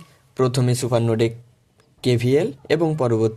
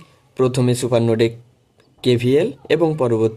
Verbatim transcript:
প্রথমে সুপারনোডে কেভিএল এবং পরবর্তী